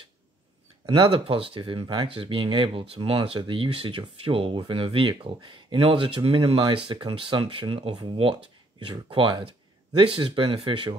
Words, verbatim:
Another positive impact is being able to monitor the usage of fuel within a vehicle in order to minimize the consumption of what is required. This is beneficial,